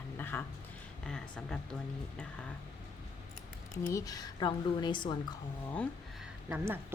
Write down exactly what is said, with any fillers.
นะคะสำหรับตัวนี้นะคะนี้ลองดูในส่วนของน้ำหนัก